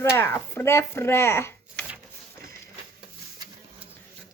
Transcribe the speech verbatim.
Fra, fra, fra.